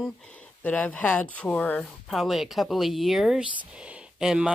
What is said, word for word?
that I've had for probably a couple of years, and my